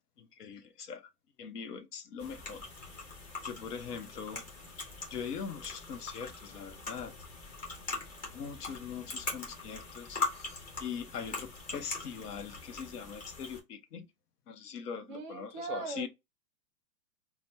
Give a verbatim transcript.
increíble, o sea, y en vivo es lo mejor. Yo, por ejemplo, yo he ido a muchos conciertos, la verdad, muchos, muchos conciertos, y hay otro festival que se llama Stereo Picnic, no sé si lo, lo Sí, conoces o claro. así.